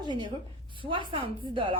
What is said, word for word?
généreux, soixante-dix dollars.